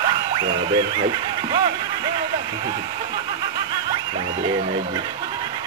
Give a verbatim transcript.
Grabe ang hype. Grabe energy.